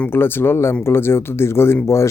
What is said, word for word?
ল্যাম্পগুলো ছিল, ল্যাম্পগুলো যেহেতু দীর্ঘদিন বয়স